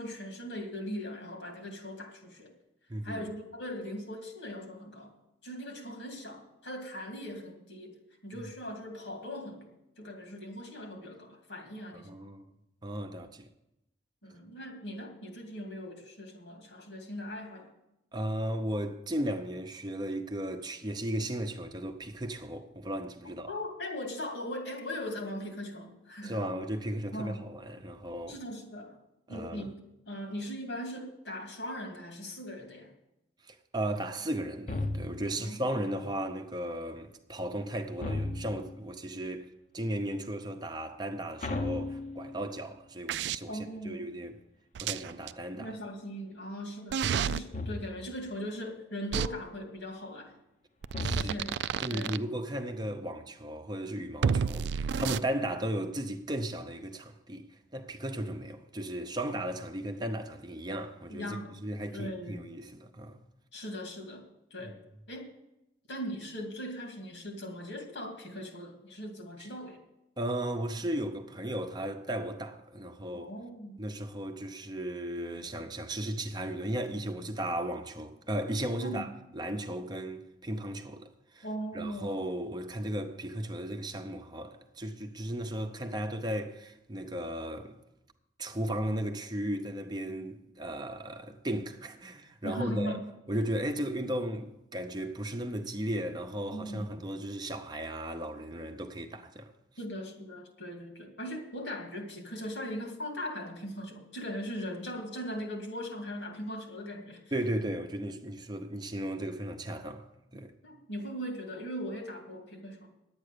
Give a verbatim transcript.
全身的一个力量，然后把那个球打出去。还有就是他对灵活性的要求很高，就是那个球很小，它的弹力也很低，你就需要就是跑动很多，就感觉是灵活性要求比较高吧，反应啊那些。嗯嗯，了解。嗯，那你呢？你最近有没有就是什么尝试的新的爱好呀？呃，我近两年学了一个，也是一个新的球，叫做皮克球，我不知道你知不知道，哦，哎，我知道，我我哎，我也有在玩皮克球。是吧？我觉得皮克球特别好嗯，玩，然后是的，是的。你呃你嗯，你是一般是打双人的还是四个人的呀？呃，打四个人的，对，我觉得是双人的话，那个跑动太多了。像我，我其实今年年初的时候打单打的时候拐到脚了，所以我其实我现在就有哦，点不太想打单打。要小心一点啊，是的，确实，对，感觉这个球就是人多打会比较好玩。我之前就你你如对。果看那个网球或者是羽毛球，他们单打都有自己更小的一个场地，那匹克球就没有，就是双打的场地跟单打场地一样。我觉得这个是一样，还挺挺有对，意思的啊。是的，是的，对。哎，但你是最开始你是怎么接触到皮克球的？你是怎么知道的呀？嗯，我是有个朋友他带我打，然后哦，那时候就是想想试试其他运动，因为以前我是打网球，呃，以前我是打哦，篮球跟乒乓球的，然哦，后我看这个匹克球的这个项目好，就就就是那时候看大家都在那个厨房的那个区域在那边呃 dink，然后呢，我就觉得哎，这个运动感觉不是那么的激烈，然后好像很多就是小孩啊、老人人都可以打这样。是的，是的，对对对，而且我感觉匹克球像一个放大版的乒乓球，就感觉是人站站在那个桌上开始打乒乓球的感觉。对对对，我觉得你你说的你形容这个非常恰当。对。你会不会觉得，因为我也打过皮克球，